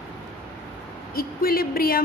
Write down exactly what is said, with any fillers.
equilibrium